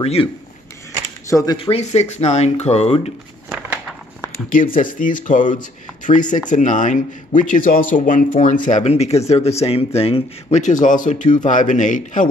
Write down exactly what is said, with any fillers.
for you. So the three six nine code gives us these codes, three, six, and nine, which is also one, four, and seven, because they're the same thing, which is also two, five, and eight. However,